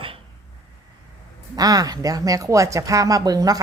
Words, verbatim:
อ่าเดี๋ยวแม่ครัวจะพามาเบิ่งเนาะค่ะ